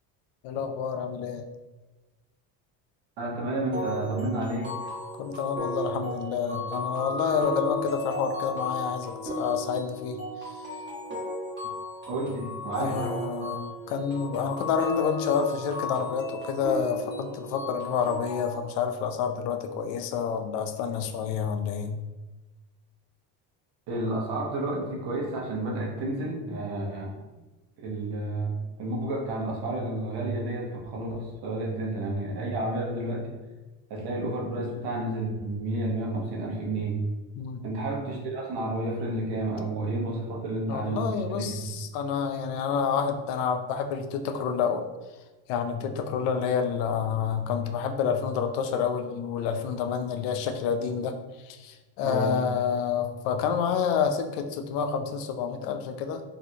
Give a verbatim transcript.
ايه الاخبار؟ عامل ايه؟ أنا تمام، أنت طمنا عليك. كنت تمام والله الحمد لله. انا والله بكلمك كده في حوار كده معايا، عايزك تس- تساعدني فيه. قول لي معاك. آه كان انا كنت عارف انت كنت شغال في شركة عربيات وكده، فكنت بفكر اجيب عربية، فمش عارف الاسعار دلوقتي كويسة ولا استنى شوية ولا ايه. الأسعار دلوقتي كويسة عشان بدأت تنزل. آه، ال- الموجة بتاع الأسعار الغالية ديت خلاص بدأت تنزل. يعني أي عربية دلوقتي هتلاقي الأوفر برايس بتاعها نزل مية لمية وخمسين ألف جنيه. مم. أنت حابب تشتري أصلا عربية في رينج كام، أو إيه المواصفات اللي أنت عايز والله تشتريها؟ بص، انا يعني انا واحد انا بحب التويوتا كرولا أوي. يعني التويوتا كرولا اللي هي ال- كنت بحب ال ألفين وتلتاشر أوي وال ألفين وتمانية اللي هي الشكل القديم ده. اه. آه فكان معايا سكة ستمائة وخمسين سبعمائة ألف كده.